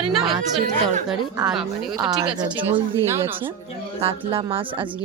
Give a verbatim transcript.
মাছের তরকারি, আলু আর ঝোল দিয়ে গেছে। কাতলা মাছ আজকে